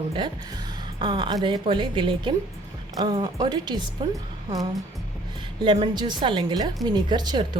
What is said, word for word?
powder, അതേപോലെ ഇതിലേക്കും ഒരു teaspoon lemon juice അല്ലെങ്കിൽ വിനീഗർ ചേർത്ത്